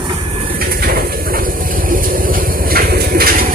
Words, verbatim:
(no speech)